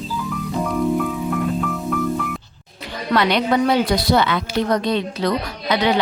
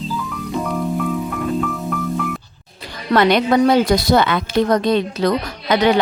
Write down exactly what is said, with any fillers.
ಮನೆಗೆ ಬಂದಮೇಲೆ just active ಆಗೇ ಇದ್ಲು, ಆದರೆ